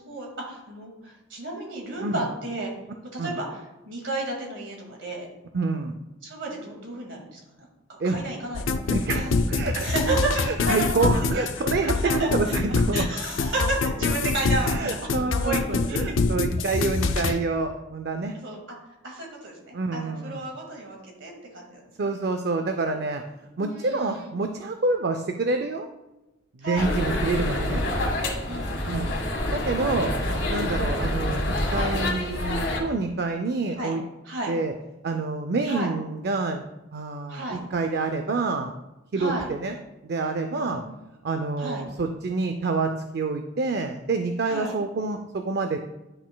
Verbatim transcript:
そう、あ、あの、ちなみにルンバっうん。て、ま、うん。例えばにかい建ての家とかで、うん。そういう場合ってどどう風になるんですか？なんかえ、階段行かないですか？最高。いや、それやってる方が最高。自分で階段そうそうそう。上り下り。そう、いっかい用にかい用だね。そう、あ、あ、そういうことですね。うんあ、じゃ、フうんうん。ロアごとに分けてって感じなんですそうね。そうそう。だからね、もちろんうーん。持ち運べばしてくれるよ。電気も入れるのにね。うん。だけど、なんだろう、あの、にかいとにかいにはい、置いはい。て、あの、メイはい。ンが、ああ、いっはい。かいであれば、広くはい。てね、であれば、あの、はい。そっちにタワー付き置いて、で、にかいははい。そこそこまで